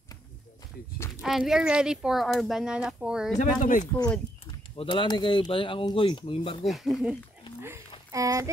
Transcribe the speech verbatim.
And we are ready for our banana for Monkey's food. O dala ni kay ang unggoy, mong embargo. And